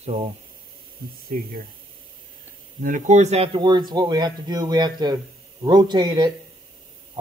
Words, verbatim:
So let's see here. And then of course afterwards what we have to do, we have to rotate it